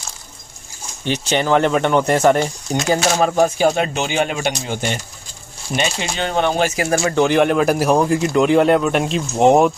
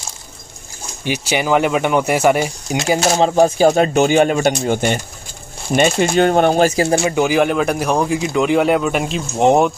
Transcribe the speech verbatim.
ये चैन वाले बटन होते हैं सारे। इनके अंदर हमारे पास क्या होता है, डोरी वाले बटन भी होते हैं। नेक्स्ट वीडियो बनाऊंगा इसके अंदर मैं डोरी वाले बटन दिखाऊंगा, क्योंकि डोरी वाले बटन की बहुत